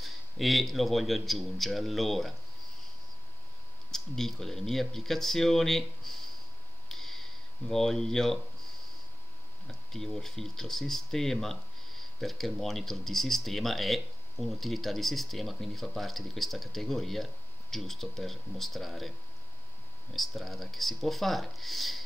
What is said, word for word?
e lo voglio aggiungere. Allora dico delle mie applicazioni, voglio, attivo il filtro sistema perché il monitor di sistema è un'utilità di sistema, quindi fa parte di questa categoria, giusto per mostrare strada che si può fare.